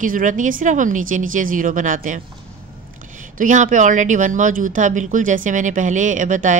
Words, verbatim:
की ज़रूरत नहीं है, सिर्फ हम नीचे नीचे ज़ीरो बनाते हैं। तो यहाँ पे ऑलरेडी वन मौजूद था, बिल्कुल जैसे मैंने पहले बताया